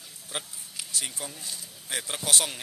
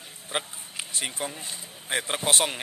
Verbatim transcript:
truk singkong eh truk kosong